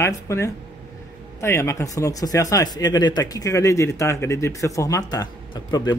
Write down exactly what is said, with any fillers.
Né? Tá aí, a máquina funcionou com sucesso. Ah, esse H D tá aqui, que o H D dele tá? O H D dele precisa formatar. Tá com problema.